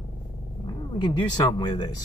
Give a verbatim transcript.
we can do something with this.